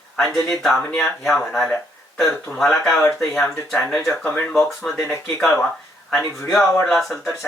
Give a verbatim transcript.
अंजली दामनिया ह्या म्हणाल्या. तर तुम्हाला काय वाटतं हे आमच्या चॅनलच्या कमेंट बॉक्समध्ये नक्की कळवा आणि व्हिडिओ आवडला असेल तर